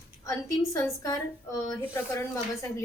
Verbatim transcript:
अंतिम संस्कार हे प्रकरण बाबासाहेब